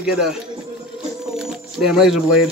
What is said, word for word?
Get a damn razor blade.